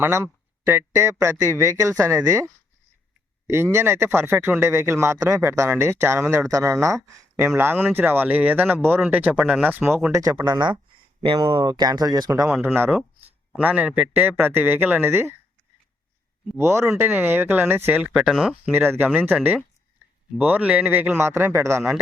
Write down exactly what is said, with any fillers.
మనం పెట్టే ప్రతి వెహికల్స్ అనేది ఇంజన్ అయితే పర్ఫెక్ట్ ఉండే వెహికల్ మాత్రమే పెడతానండి. చాలా మంది అడుగుతారన్న మేము లాంగ్ నుంచి రావాలి, ఏదైనా బోర్ ఉంటే చెప్పండి అన్న, స్మోక్ ఉంటే చెప్పండి అన్న, మేము క్యాన్సిల్ చేసుకుంటాం అంటున్నారు. అన్న నేను పెట్టే ప్రతి వెహికల్ అనేది బోర్ ఉంటే నేను ఏ వెహికల్ అనేది సేల్కి పెట్టను, మీరు అది గమనించండి. బోర్ లేని వెహికల్ మాత్రమే పెడతాను. అంటే